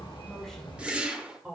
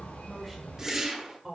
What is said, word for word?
Motion.